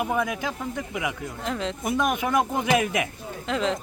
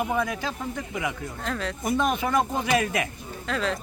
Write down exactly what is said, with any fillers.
Adeta fındık bırakıyor. Evet. Ondan sonra koz elde. Evet.